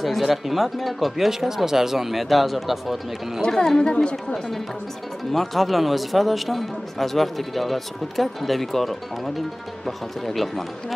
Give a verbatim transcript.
یک ذره قیمت میاد، کاپیاش کس با ارزان میاد، ده هزار تفاوت میکنه. چقدر مدت میشه که خودت امریکا مصرف؟ ما قبلا وظیفه داشتم، از وقتی که دولت سقوط کرد دمی کار آمدیم به خاطر یک لقمه.